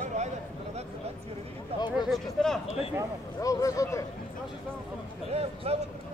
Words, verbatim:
Evo, bre, zote!